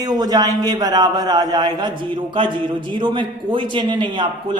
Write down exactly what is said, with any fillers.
हो जाएंगे, बराबर आ जाएगा जीरो का जीरो। जीरो में कोई चिन्ह नहीं आपको